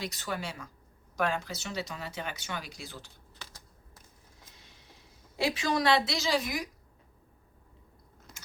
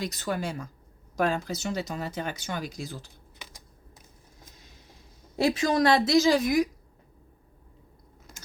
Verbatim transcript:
avec soi-même. Pas l'impression d'être en interaction avec les autres. Et puis on a déjà vu